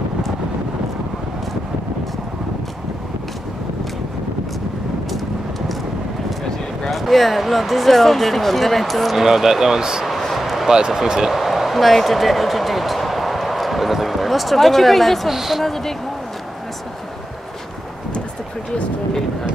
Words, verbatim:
Yeah, no, this is an outdated one that I threw away. No, that, that one's... Why, it's a fix it? No, it did. It did. There's nothing there. Most of Why'd them you bring this one? This one has a big hole. That's okay. That's the prettiest one.